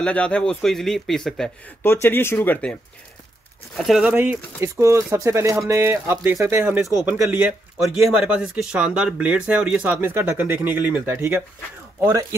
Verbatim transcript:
जाता है वो उसको इजीली पीस सकता है। तो चलिए शुरू करते हैं। अच्छा रजा भाई, इसको सबसे पहले हमने, आप देख सकते हैं हमने इसको ओपन कर लिया है और ये हमारे पास इसके शानदार ब्लेड्स हैं और ये साथ में इसका ढक्कन देखने के लिए मिलता है, ठीक है। और